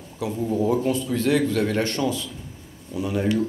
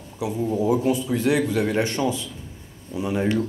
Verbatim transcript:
quand vous reconstruisez, que vous avez la chance, on en a eu